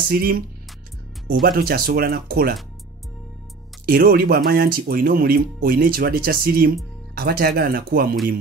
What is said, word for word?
sirimu oba tokyasobola na kukola era oli bw'amanya nti oyina omulimu oyina ekirwadde kya sirimu aba tayagala na kuwa mulimu